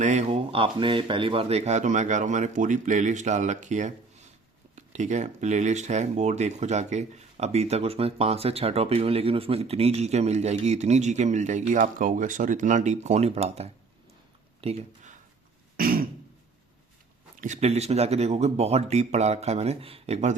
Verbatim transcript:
नए हो, आपने पहली बार देखा है तो मैं कह रहा हूँ मैंने पूरी प्लेलिस्ट डाल रखी है, ठीक है। प्लेलिस्ट है वो देखो जाके, अभी तक उसमें पाँच से छः टॉपिक हैं, लेकिन उसमें इतनी जीके मिल जाएगी, इतनी जीके मिल जाएगी, आप कहोगे सर इतना डीप कौन ही पढ़ाता है, ठीक है। इस प्लेलिस्ट में जाके देखोगे बहुत डीप पढ़ा रखा है मैंने, एक बार